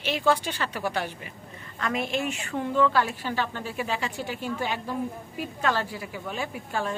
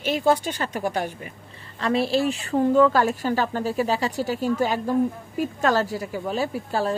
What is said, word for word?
এই কষ্টের সার্থকতা আসবে। আমি এই সুন্দর কালেকশনটা আপনাদেরকে দেখাচ্ছি, এটা কিন্তু একদম পিট কালার, যেটাকে বলে পিট কালার।